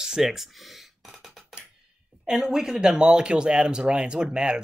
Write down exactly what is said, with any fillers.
six. And we could have done molecules, atoms, or ions. It wouldn't matter.